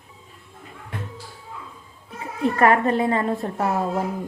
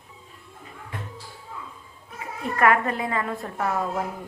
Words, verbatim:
ಈ ಖಾರದಲ್ಲೇ ನಾನು ಸ್ವಲ್ಪ ಒಂದು